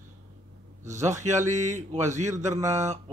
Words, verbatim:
زخ یالی وزیر درنا